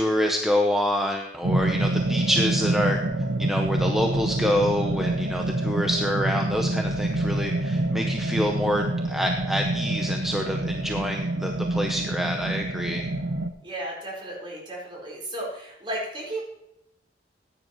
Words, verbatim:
tourists go on, or you know the beaches that are you know where the locals go when you know the tourists are around. Those kind of things really make you feel more at, at ease and sort of enjoying the, the place you're at. I agree.